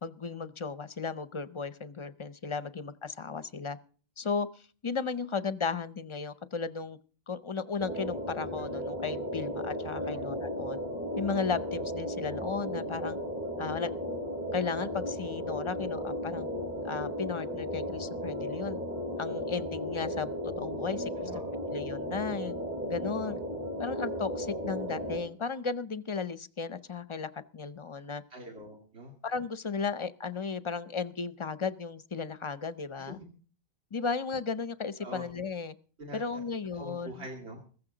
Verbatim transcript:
maging mag-jowa sila, mag-girl boyfriend, girlfriend sila, maging mag-asawa sila. So, yun naman yung kagandahan din ngayon katulad nung kung unang-unang kinumpara ko 'no, nung kay Vilma at saka kay Nora noon. May mga love teams din sila noon na parang, ah, nag kailangan 'pag si Nora kinu ah, parang, ah, pinartner kay Christopher De Leon, ang ending niya sa totoong buhay si Christopher De Leon na, eh, gano'n. Parang ang toxic ng dating. Parang gano'n din kila Liz Ken at saka kila Katniel noon na Ay, oo 'no? parang gusto nila, eh, ano, eh, parang endgame kaagad yung sila na kaagad, 'di ba? 'Di ba yung mga gano'n yung kaisipan Oo. nila, eh. Pero Pinapa totoong ngayon buhay 'no?